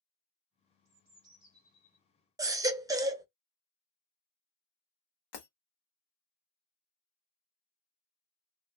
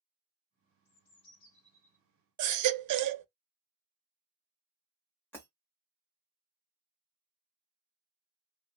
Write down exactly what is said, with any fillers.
(no speech)